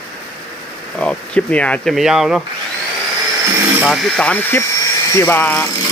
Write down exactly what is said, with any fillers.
คลิปนี้อาจจะไม่ยาวเนาะฝากติดตามคลิปที่ว่า